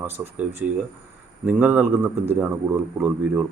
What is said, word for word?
Subscribe ചെയ്യുക. നിങ്ങൾ നൽകുന്ന പിന്തുണയാണ് കൂടുതൽ കൂടുതൽ വീഡിയോകൾ